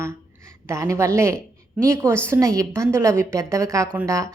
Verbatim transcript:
దానివల్లే నీకు వస్తున్న ఇబ్బందులు అవి పెద్దవి కాకుండా